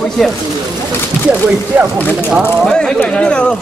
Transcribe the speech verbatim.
谢谢，谢贵谢后面的啊，没改了。